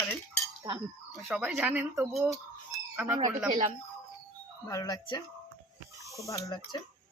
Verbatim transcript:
পারেন, সবাই জানেন, তবুও আমরা করলাম। ভালো লাগছে, খুব ভালো লাগছে।